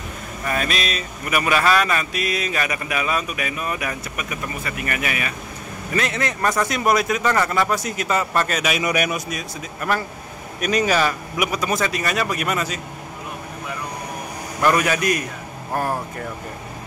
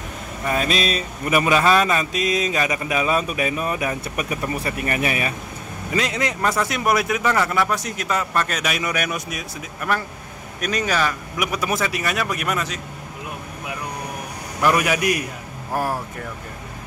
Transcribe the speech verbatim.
Nah ini mudah-mudahan nanti nggak ada kendala untuk dyno dan cepet ketemu settingannya ya. Ini ini Mas Hasim boleh cerita nggak kenapa sih kita pakai dyno dyno sendiri? Emang ini nggak belum ketemu settingannya bagaimana sih? Belum, itu baru baru jadi. Ya. Oh, oke oke.